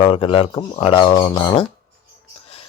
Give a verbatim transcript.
അവർക്കെല്ലാവർക്കും ആടാവുന്നതാണ്.